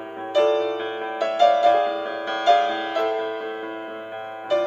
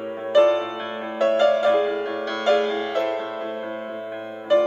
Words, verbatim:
(no speech)